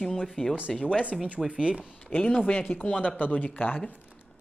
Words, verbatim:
um F E, ou seja, o S vinte e um F E ele não vem aqui com um adaptador de carga,